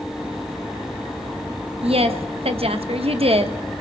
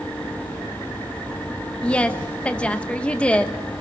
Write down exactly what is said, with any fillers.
Yes, said Jasper, you did.